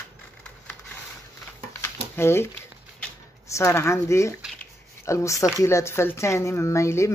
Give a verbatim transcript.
هيك صار عندي المستطيلات فلتاني من ميلي